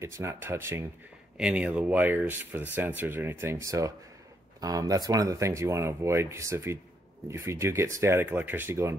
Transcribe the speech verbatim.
it's not touching any of the wires for the sensors or anything. So um, that's one of the things you want to avoid, because if you if you do get static electricity going